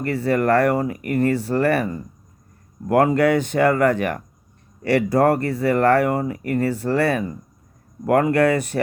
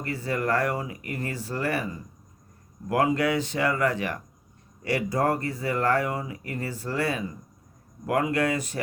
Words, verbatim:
is a lion in his land. বনগাঁয়ের শেয়াল রাজা. A dog is a lion in his land. বনগাঁয়ের